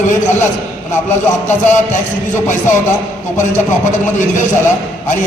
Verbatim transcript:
वेळ खाल्लाच, पण आपला जो आत्ताचा टॅक्स जो पैसा होता तो पण यांच्या प्रॉपर्टीमध्ये इन्व्हेस्ट झाला आणि